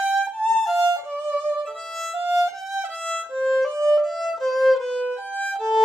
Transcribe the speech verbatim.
(no speech)